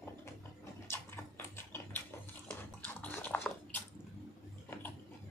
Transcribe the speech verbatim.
(no speech)